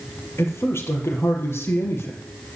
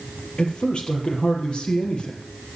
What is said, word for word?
At first, I could hardly see anything.